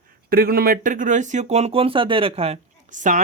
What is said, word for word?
trigonometric ratio कौन कौन सा दे रखा है, साइन